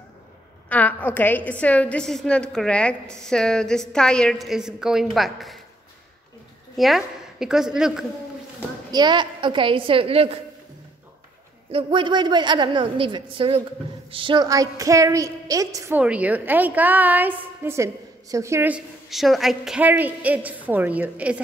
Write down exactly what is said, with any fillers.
Ah, okay, so this is not correct. So this tired is going back. Yeah? Because look. Yeah, okay, so look. Look, wait, wait, wait, Adam, no, leave it. So look, shall I carry it for you? Hey guys, listen. So here is, shall I carry it for you? It's